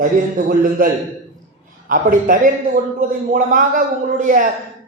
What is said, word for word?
தவிர்ந்து கொள்ளுங்கள். அப்படி தவிர்ந்து கொள்வதன் மூலமாக உங்களுடைய